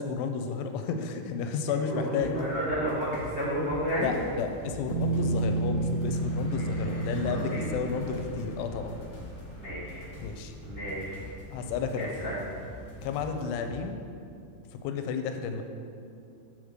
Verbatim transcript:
الرمد الظاهرة السؤال مش محتاج. لا لا اسمه الرمد الظاهرة، هو مش باسم الرمد الظاهرة، ده اللي قبل يساوي الرمد بكتير. اه طبعا. ماشي ماشي هسألك انا، كم عدد اللاعبين في كل فريق داخل الملعب؟